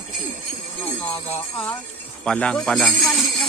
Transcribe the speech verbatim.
Palang, palang.